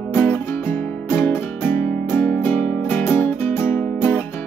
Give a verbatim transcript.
(no speech)